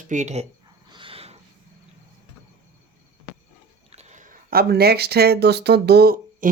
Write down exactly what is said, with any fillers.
Speed है। अब next है दोस्तों दो